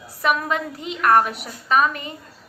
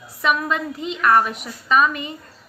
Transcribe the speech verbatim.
संबंधी आवश्यकता में